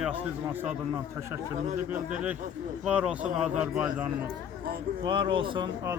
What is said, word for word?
Yaşlıcması adından təşəkkürümüzü bildiririk. Var olsun Azərbaycanımız. Var olsun